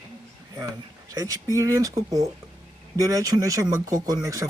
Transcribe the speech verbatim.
Yan. Sa experience ko po, diretso na siya magko-connect sa